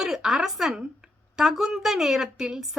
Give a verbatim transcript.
ஒரு அரசன் தகுந்த நேரத்தில்